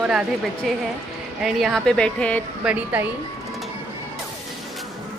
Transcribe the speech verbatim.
और आधे बच्चे हैं एंड यहाँ पे बैठे हैं बड़ी ताई।